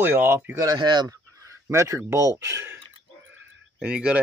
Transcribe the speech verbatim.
off, you got to have metric bolts, and you got to